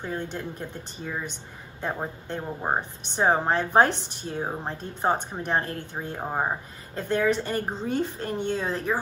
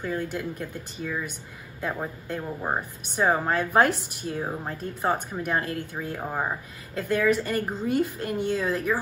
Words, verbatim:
clearly didn't get the tears that were they were worth. So my advice to you, my deep thoughts coming down eighty-three are, if there's any grief in you that you're